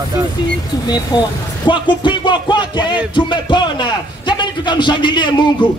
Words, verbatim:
Sisi tumepona. Kwa kupigwa kwake tumepona. Jamani tukamshangilie Mungu.